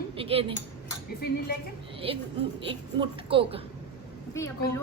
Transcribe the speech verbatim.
Ik eet niet. Je vindt het niet lekker? Ik, ik moet koken.